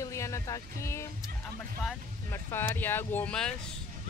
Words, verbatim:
Eliana está aqui. A Marfar. Marfar e a Gomas.